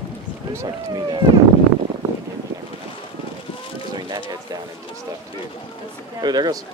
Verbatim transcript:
Looks like to me that. Because I mean that heads down into this stuff too. Oh, there goes.